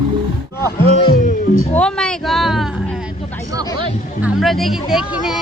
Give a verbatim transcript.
oh my God हाम्रो देखि देखिने